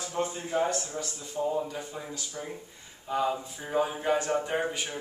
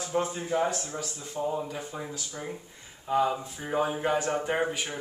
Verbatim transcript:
to both of you guys the rest of the fall and definitely in the spring. Um, for all you guys out there, be sure to